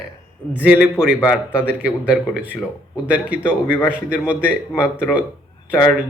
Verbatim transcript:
জেলে পরিবার তাদেরকে উদ্ধার করেছিল। উদ্ধারকৃত অভিবাসীদের মধ্যে মাত্র চার